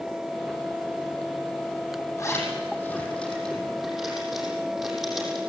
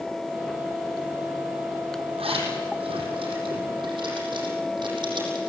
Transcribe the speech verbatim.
(no speech)